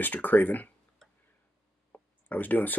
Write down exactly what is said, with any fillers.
Mister Craven. I was doing so